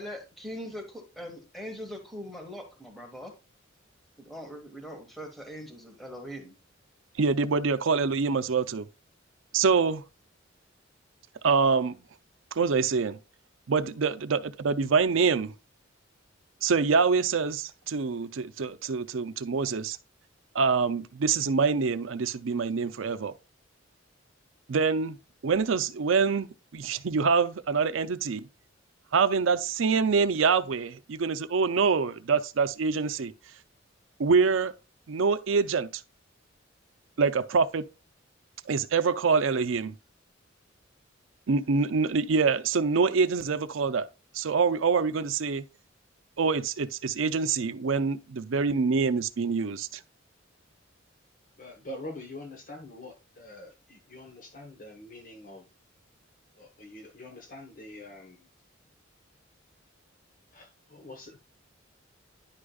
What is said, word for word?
Kings are cool, um, angels are called Malak, my brother. We don't we don't refer to angels as Elohim. Yeah, they, but they are called Elohim as well too. So, um, what was I saying? But the the, the divine name. So Yahweh says to to to to to, to Moses, um, "This is my name, and this would be my name forever." Then, when it was when you have another entity having that same name Yahweh, you're going to say, oh no, that's that's agency. Where no agent, like a prophet, is ever called Elohim. N n yeah, so no agent is ever called that. So how are we, how are we going to say, oh, it's it's it's agency when the very name is being used? But, but Robert, you understand what uh, you understand the meaning of, or you you understand the um. What's it?